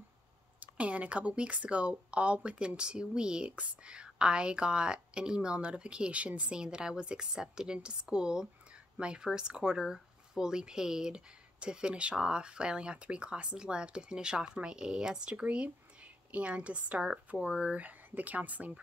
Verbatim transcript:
And a couple weeks ago, all within two weeks, I got an email notification saying that I was accepted into school, my first quarter fully paid to finish off. I only have three classes left to finish off for my A A S degree and to start for the counseling